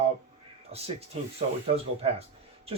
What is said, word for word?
a sixteenth, so it does go past. Just